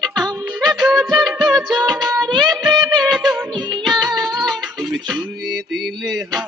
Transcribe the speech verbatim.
আমরা দুজন দুজনারে প্রেমের দুনিয়া তুমি ছুঁয়ে দিলে